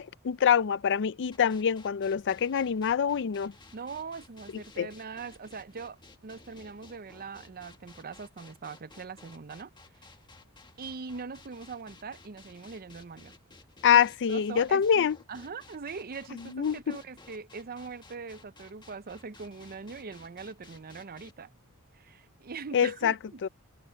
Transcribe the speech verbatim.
un trauma para mí. Y también cuando lo saquen animado, uy, no. No, eso va a ser tenaz. O sea, yo nos terminamos de ver la, las temporadas hasta donde estaba, creo que la segunda, ¿no? Y no nos pudimos aguantar y nos seguimos leyendo el manga. Ah, sí, no, yo también. Que, ajá, sí, y lo chistoso que tuve es que esa muerte de Satoru pasó hace como un año y el manga lo terminaron ahorita. Y entonces, exacto.